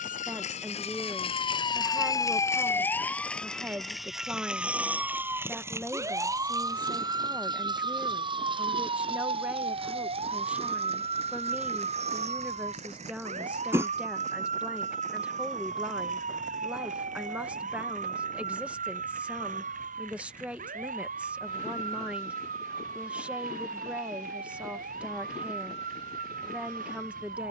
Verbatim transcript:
spent and weary, her hand will pause, her head decline. That labor seems so hard and dreary, on which no ray of hope can shine. For me, the universe is dumb, stone-deaf and blank, and wholly blind. Life I must bound, existence sum, in the straight limits of one mind. Will shade with gray her soft dark hair. Then comes the day